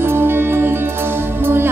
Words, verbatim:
(no speech)